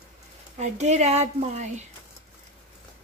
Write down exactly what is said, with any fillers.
I did add my